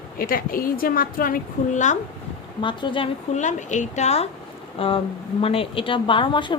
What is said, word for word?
এটা এই যে মাত্র আমি খুললাম মাত্র যে আমি খুললাম এইটা মানে এটা বারো মাসের